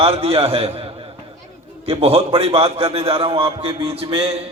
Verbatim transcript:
दिया है कि बहुत बड़ी बात करने जा रहा हूं आपके बीच में।